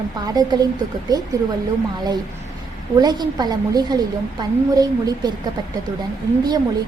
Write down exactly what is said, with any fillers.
பாடல்களின் தொகுப்பே திருவள்ளுவர் மாலை. உலகின் பல மொழிகளிலும் பன்முறை மொழிபெயர்க்கப்பட்டதுடன் இந்திய மொழி